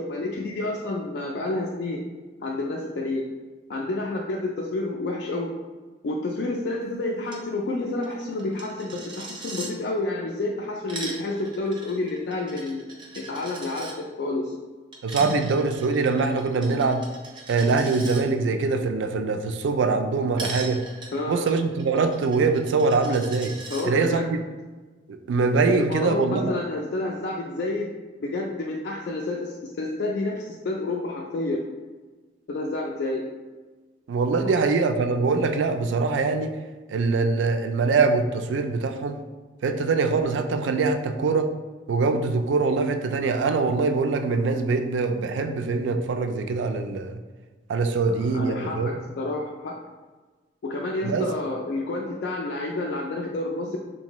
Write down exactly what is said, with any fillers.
مالكش دي دي اصلا بقالها سنين عند الناس التانيين. عندنا احنا بجد التصوير وحش قوي، والتصوير السنه دي ازاي يتحسن، وكل سنه بحس انه بيتحسن بس تحسن بسيط قوي، يعني مش زي التحسن اللي بنحسه في الدوري السعودي اللي اتنقل من العالم لعالم خالص. صعب الدوري السعودي لما احنا كنا بنلعب آه، الاهلي والزمالك زي كده في ال- في ال- في السوبر عندهم ولا حاجه. بص يا اه باشا الكاميرات وهي بتصور عامله ازاي، تلاقيها اه صاحبي مبين كده اه والله. مثلا استاد السعد الزايد بجد من احسن الاستاد، استاد ينافس استاد اوروبا حرفيا، استاد السعد الزايد. والله دي حقيقه، فانا بقول لك لا بصراحه يعني ال- ال- الملاعب والتصوير بتاعهم في حته تانيه خالص، حتى مخليها حتى الكوره وجوده الكوره والله في حته تانيه. انا والله بقول لك من الناس بقيت بحب فاهمني اتفرج زي كده على ال- على السعوديين يعني حقك فاهم. الصراحه حقك. وكمان يا بس اسطى الكواليتي بتاع اللعيبه اللي عندنا في الدوري المصري